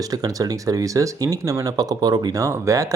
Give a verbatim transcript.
Best consulting services. இன்றைக்கி நம்ம என்ன பார்க்க போகிறோம் அப்படின்னா வேக்க